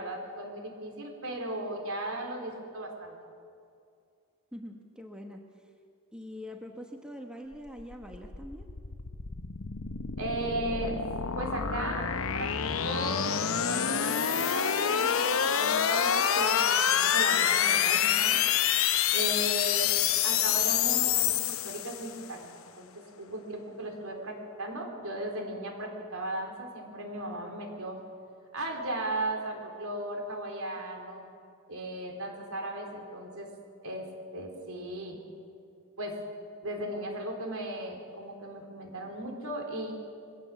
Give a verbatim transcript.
verdad fue muy difícil, pero ya lo disfruto bastante. Qué buena. Y a propósito del baile, ¿allá bailas también? Eh, pues acá... Eh, acá bailamos folclóricas mexicanas. Entonces hubo un tiempo que lo estuve practicando. Yo desde niña practicaba danza, siempre mi mamá me metió al jazz, al folclore hawaiano, eh, danzas árabes. Entonces, este, sí, pues desde niña es algo que me, como que me fomentaron mucho y